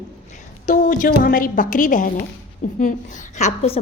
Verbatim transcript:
तो जो हमारी बकरी बहन है, आपको